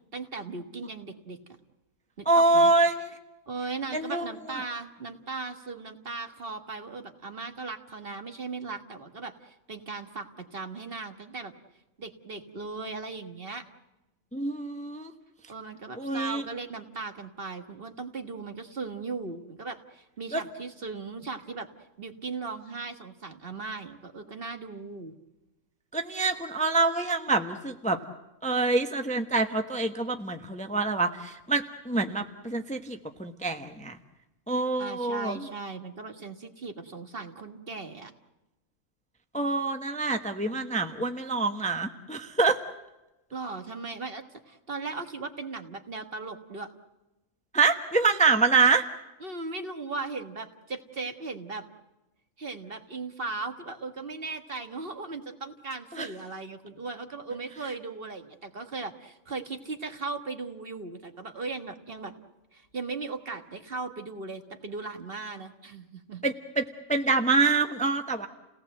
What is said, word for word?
ตั้งแต่บิวกินยังเด็กๆอ่ะนึกโอ้ออกไหมยโอ้ยนางเอ็นดูก็แบบน้ำตาน้ำตาซึมน้ำตาคลอไปว่าเออแบบอาม่าก็รักเขานะไม่ใช่ไม่รักแต่ว่าก็แบบเป็นการฝากประจำให้นางตั้งแต่แบบเด็กๆเลยอะไรอย่างเงี้ยอืมเออมันก็แบบอุ้ยเศร้าก็เรียกน้ำตากันไปคุณอ้วนต้องไปดูมันก็ซึ้งอยู่มันก็แบบมีแล้วฉากที่ซึ้งฉากที่แบบบิวกินร้องไห้สงสารอาม่าอย่างเงี้ยก็เออก็น่าดูก็เนี่ยคุณออเล่าก็ยังแบบรู้สึกแบบเอ้ยสะเทือนใจเพราะตัวเองก็แบบเหมือนเขาเรียกว่าอะไรวะมันเหมือนแบบเป็นเซนซิทีฟกับคนแก่ไงโอ้อ่าใช่ใช่มันก็แบบเซนซิทีฟแบบสงสารคนแก่อะ โอ้นั่นแหละแต่วิมานหนามอ้วนไม่ลองนะ หรอทำไมไม่ตอนแรกอ้อคิดว่าเป็นหนังแบบแนวตลกด้วยฮะวิมานหนามอะนะอืมไม่รู้ว่าเห็นแบบเจ็บเจ็บเห็นแบบเห็นแบบอิงฟ้าวคือแบบเออก็ไม่แน่ใจเงว่ามันจะต้องการสื่ออะไรไงคุณอ้วนอ้อก็แบบเออไม่เคยดูอะไรอย่างเงี้ยแต่ก็เคยแบบเคยคิดที่จะเข้าไปดูอยู่แต่ก็แบบเออยังแบบยังแบบยังไม่มีโอกาสได้เข้าไปดูเลยแต่ไปดูหลานมานะเป็นเป็นเป็นดราม่าคุณอ้อแต่ว่า